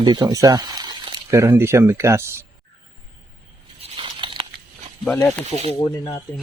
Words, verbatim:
Ditong isa, pero hindi siya mikas. Bali, atin po kukunin natin